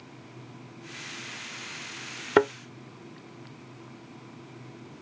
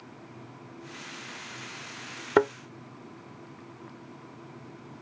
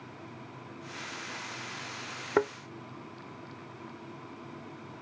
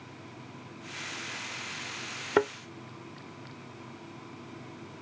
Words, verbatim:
(no speech)